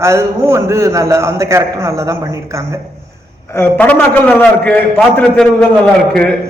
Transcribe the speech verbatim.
அதுவும் வந்து நல்ல அந்த கேரக்டர் நல்லா தான் பண்ணியிருக்காங்க. படமாக்கல் நல்லா இருக்கு, பாத்திர தேர்வுகள் நல்லா இருக்கு.